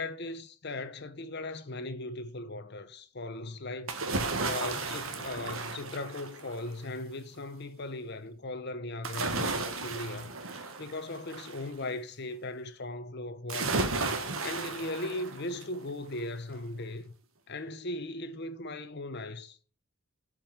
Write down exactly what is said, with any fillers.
That is that Chhattisgarh has many beautiful waters falls like uh, Chit- uh, Chitrakoot Falls, and which some people even call the Niagara Falls of India because of its own wide shape and strong flow of water. And I really wish to go there someday and see it with my own eyes.